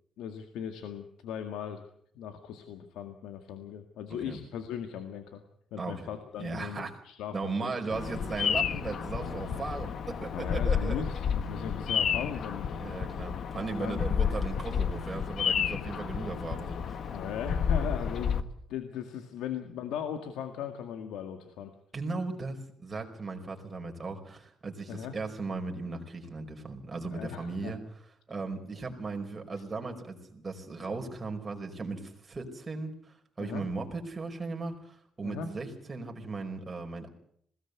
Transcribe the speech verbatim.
Also ich bin jetzt schon dreimal nach Kosovo gefahren mit meiner Familie. Also okay. Ich persönlich am Lenker. Mit ah, okay. meinem Vater dann ja. geschlafen. Normal, du hast jetzt deinen Lappen, das ist auch so erfahren. Ja, das ist gut. Das ist ein bisschen Erfahrung. Ja, klar. Vor allem, wenn du dann runter in Kosovo fährst, aber da gibt es auf jeden Fall genug Erfahrung. Ja, also das ist, wenn man da Auto fahren kann, kann man überall Auto fahren. Genau das sagte mein Vater damals auch, als ich das ja. erste Mal mit ihm nach Griechenland gefahren bin, also mit der Familie. Ähm, ich habe meinen, also damals, als das rauskam quasi, ich habe mit vierzehn habe ich ja. meinen Moped-Führerschein gemacht und mit ja. sechzehn habe ich meinen, äh, meinen